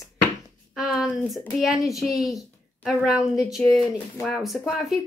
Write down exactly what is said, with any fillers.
and the energy around the journey. Wow, so quite a few